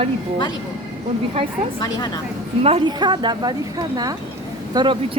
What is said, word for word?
Malibu. Malibu. Und wie heißt das? Marihuana. Marihuana, Marihuana. To robicie